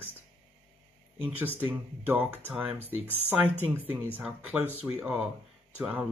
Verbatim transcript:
Interesting, dark times. The exciting thing is how close we are to our